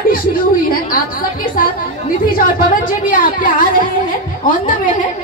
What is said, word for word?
शुरू हुई है। आप सबके साथ निधि और पवन जी भी आपके आ रहे हैं, ऑन द वे है।